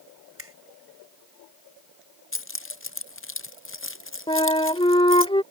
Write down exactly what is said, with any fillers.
(no speech)